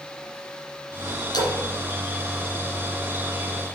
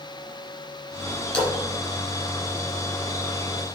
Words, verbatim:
(no speech)